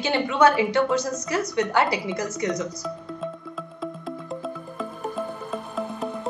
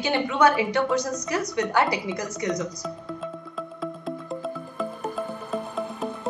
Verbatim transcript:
We can improve our interpersonal skills with our technical skills also.